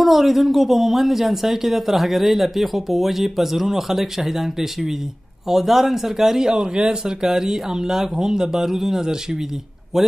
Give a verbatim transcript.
نو اوریدونکو په مومند جنسای کې د ترهګرۍ له پیښو په وجې په زرونو خلک شهیدان کړي شوي دي او دارنګ سرکاري او غیر سرکاري املاک هم د بارودو نظر شوي دي.